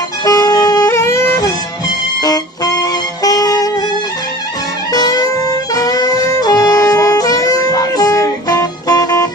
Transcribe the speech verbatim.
(no speech)